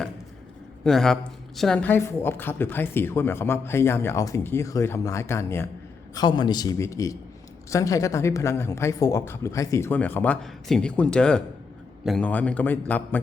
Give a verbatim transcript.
นะครับฉะนั้นไพ่ Four of Cups หรือไพ่สี่ถ้วยหมายความว่าพยายามอย่าเอาสิ่งที่เคยทำร้ายกันเนี่ยเข้ามาในชีวิตอีกฉะนั้นใครก็ตามที่พลังงานของไพ่ Four of Cups หรือไพ่สี่ถ้วยหมายความว่าสิ่งที่คุณเจออย่างน้อยมันก็ไม่รับมัน